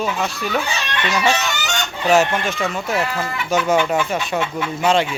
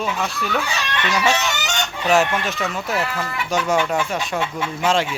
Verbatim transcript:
হাঁস ছিল চীনা হাঁস প্রায় পঞ্চাশটার মতো, এখন দশ বারোটা আছে আর সবগুলোই মারা গিয়েছে।